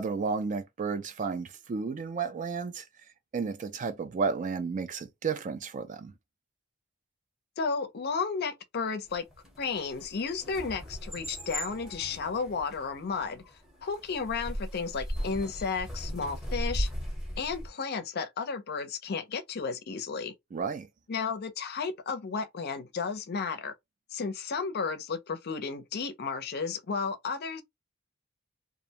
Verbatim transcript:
Other long-necked birds find food in wetlands, and if the type of wetland makes a difference for them. So, long necked birds like cranes use their necks to reach down into shallow water or mud, poking around for things like insects, small fish, and plants that other birds can't get to as easily. Right. Now, the type of wetland does matter, since some birds look for food in deep marshes while others